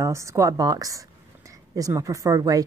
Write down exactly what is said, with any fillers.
Uh, squat box is my preferred way